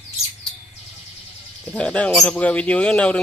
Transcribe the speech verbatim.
Kadang-kadang orang buka video kan orang